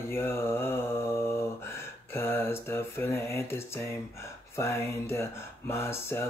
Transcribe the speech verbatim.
yo, cause the feeling ain't the same. Find myself